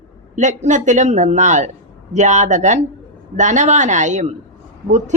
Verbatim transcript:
ലഗ്നത്തിലും നിന്നാൽ ജാതകൻ ധനവാനായും ബുദ്ധി